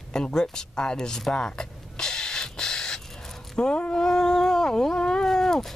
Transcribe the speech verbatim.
and rips at his back.